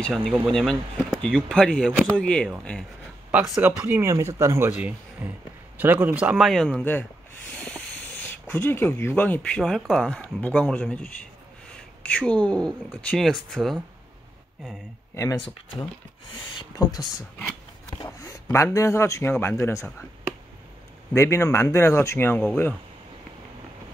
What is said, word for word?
이건 뭐냐면 육팔이의 후속이에요. 예. 박스가 프리미엄 해졌다는 거지. 예. 전에 거 좀 싼 마이였는데 굳이 이렇게 유광이 필요할까? 무광으로 좀 해주지. Q 지닉스트, 예. 엠엔소프트, 펑터스. 만든 회사가 중요한 거, 만든 회사가. 내비는 만든 회사가 중요한 거고요.